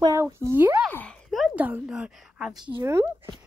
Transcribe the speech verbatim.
Well, yeah, I don't know. Have you?